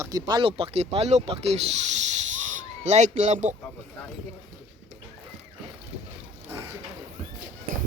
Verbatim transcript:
Paki-follow, paki-follow, paki-like lang po.